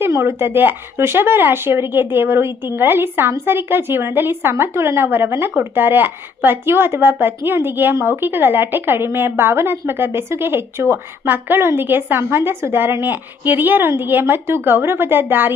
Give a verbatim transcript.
ಮೂಡುತ್ತದೆ. ವೃಷಭ ರಾಶಿಯವರಿಗೆ ದೇವರು ಈ ತಿಂಗಳಲ್ಲಿ ಸಾಂಸಾರಿಕ ಜೀವನದಲ್ಲಿ ಸಮತೋಲನ ವರವನ್ನು ಕೊಡ್ತಾರೆ. ಪತಿಯು ಅಥವಾ ಪತ್ನಿಯೊಂದಿಗೆ ಮೌಖಿಕ ಗಲಾಟೆ ಕಡಿಮೆ, ಭಾವನಾತ್ಮಕ ಬೆಸುಗೆ ಹೆಚ್ಚು, ಮಕ್ಕಳೊಂದಿಗೆ ಸಂಬಂಧ ಸುಧಾರಣೆ, ಹಿರಿಯರೊಂದಿಗೆ ಮತ್ತು ಗೌರವದ ದಾರಿ